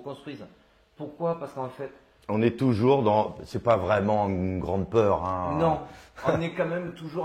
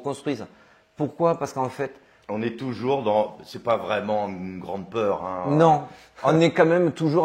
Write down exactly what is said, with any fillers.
construisent. Pourquoi? Parce qu'en fait... On est toujours dans... C'est pas vraiment une grande peur. Hein. Non, on est quand même toujours...